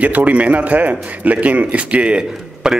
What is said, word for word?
ये थोड़ी मेहनत है, लेकिन इसके